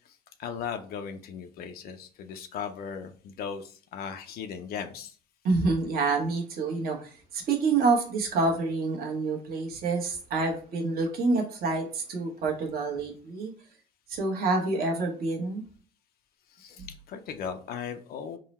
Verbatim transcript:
I love going to new places to discover those uh, hidden gems. Mhm. Yeah, me too. You know, speaking of discovering uh, new places, I've been looking at flights to Portugal lately. So, have you ever been? Portugal, I've always